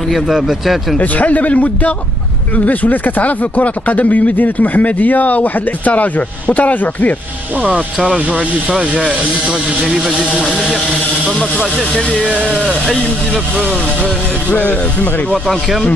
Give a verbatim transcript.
رياضة بتاتا. شحال دابا المدة باش ولات كتعرف كرة القدم بمدينة المحمدية واحد التراجع وتراجع كبير؟ والتراجع اللي تراجع اللي تراجع يعني مدينة المحمدية فما تراجعش يعني أي مدينة في, في, في, في المغرب في الوطن كامل.